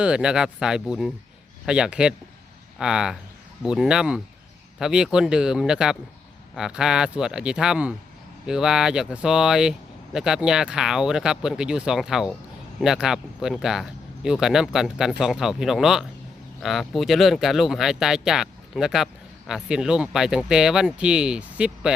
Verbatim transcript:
นะครับสายบุญถ้าอยากเฮ็ดอ่าบุญนำทวีคนดื่มนะครับอ่าค่าสวดอภิธรรมหรือว่าอยากซอยนะครับยาขาวนะครับเพิ่นก็อยู่สองเท่านะครับเพิ่นก็อยู่กันน้ำกันกันสองเท่าพี่น้องเนาะอ่าปู่เจริญก็ล้มหายตายจากนะครับอ่าสิ้นลมไปตั้งแต่วันที่สิบแปด